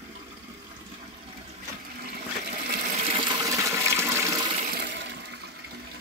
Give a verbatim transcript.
(no speech)